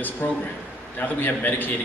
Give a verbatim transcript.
this program. Now that we have Medicaid